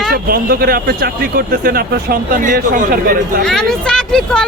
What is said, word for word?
এসব বন্ধ করে আপনি চাকরি করতেছেন, আপনার সন্তান নিয়ে সংসার করেন। আমি চাকরি